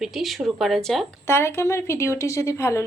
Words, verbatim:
রেসিপিটি শুরু করা যাক। তার আগে আমার ভিডিওটি যদি ভালো